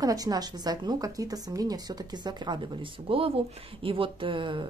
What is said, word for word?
начинаешь вязать, ну, какие-то сомнения все-таки закрадывались в голову. И вот э,